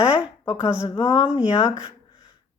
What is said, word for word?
pokazywałam, jak